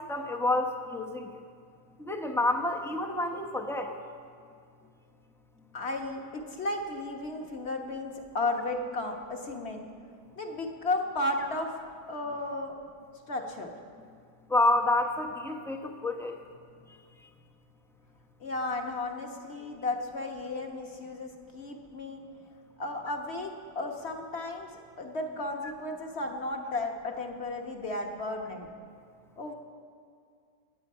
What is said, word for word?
system evolves using it. They remember even when you forget. I, it's like leaving fingerprints or wet com- cement. They become part of uh, structure. Wow, that's a deep way to put it. Yeah, and honestly, that's why A I misuses keep me uh, awake. Uh, sometimes the consequences are not that uh, temporary; they are permanent. Oh,